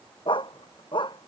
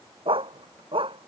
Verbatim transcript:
(no speech)